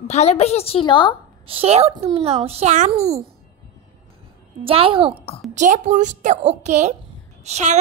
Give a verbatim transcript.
ভালোবেসেছিল সেও তুমি নাও, সে আমি। যাই হোক, যে পুরুষটা ওকে সারা